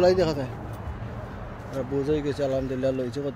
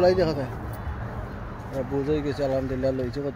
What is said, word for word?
দেখা যায় বুঝাই গেছে আলহামদুলিল্লাহ লইছে।